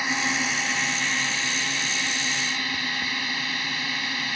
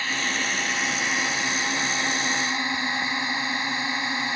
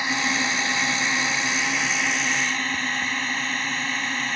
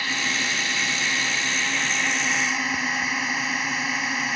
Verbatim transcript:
(no speech)